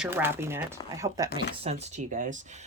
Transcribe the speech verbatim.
wrapping it. I hope that makes sense to you guys.